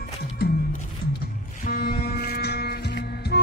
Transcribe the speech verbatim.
(no speech)